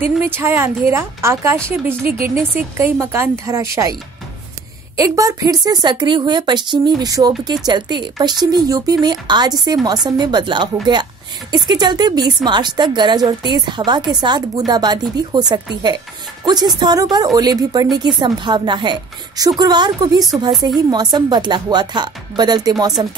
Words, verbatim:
दिन में छाया अंधेरा, आकाशीय बिजली गिरने से कई मकान धराशायी। एक बार फिर से सक्रिय हुए पश्चिमी विक्षोभ के चलते पश्चिमी यूपी में आज से मौसम में बदलाव हो गया। इसके चलते बीस मार्च तक गरज और तेज हवा के साथ बूंदाबांदी भी हो सकती है। कुछ स्थानों पर ओले भी पड़ने की संभावना है। शुक्रवार को भी सुबह से ही मौसम बदला हुआ था। बदलते मौसम